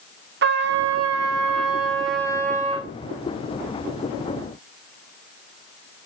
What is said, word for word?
(no speech)